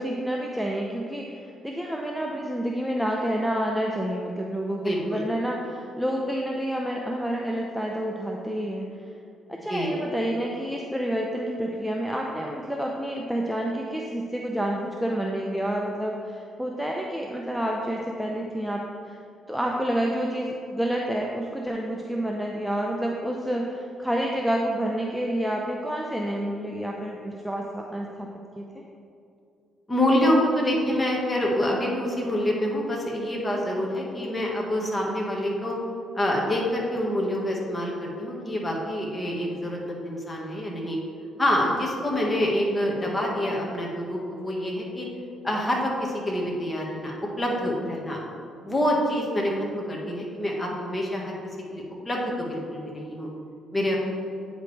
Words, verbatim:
सीखना भी चाहिए क्योंकि देखिए हमें ना अपनी ज़िंदगी में ना कहना आना चाहिए मतलब लोगों के लिए, बिल्कुल। वरना ना लोग कहीं न कहीं हमें हमारा गलत फ़ायदा उठाते ही हैं। अच्छा ये जी। बताइए ना कि इस परिवर्तन की प्रक्रिया में आपने मतलब अपनी पहचान के किस हिस्से को जानबूझकर मरने दिया? मतलब होता है ना कि मतलब आप जैसे पहले थी आप तो आपको लगा जो चीज़ गलत है उसको जानबूझ के मरना दिया और मतलब उस खाली जगह को भरने के लिए आपने कौन-से नए मूल्य या फिर विश्वास अ, स्थापित किए थे? मूल्यों को तो देखिए मैं ख़ैर उ अभी भी उसी मूल्य पे हूँ, बस ये बात ज़रूर है कि मैं अब सामने वाले को अ, देख कर के उन मूल्यों का इस्तेमाल करती हूँ कि ये वाक़ई ए एक ज़रूरतमंद इंसान है या नहीं। हाँ, जिसको मैंने एक दबा दिया अपना जो रूप वो ये है कि अ, हर वक़्त किसी के लिए भी तैयार रहना, उपलब्ध रहना, वो चीज़ मैंने ख़त्म कर दी है कि मैं अब हमेशा हर किसी के लिए उपलब्ध तो बिल्कुल भी नहीं हूँ। मेरे